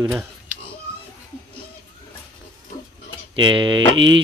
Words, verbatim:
nè. Để